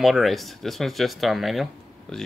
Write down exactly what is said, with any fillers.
motorized. This one's just uh, manual.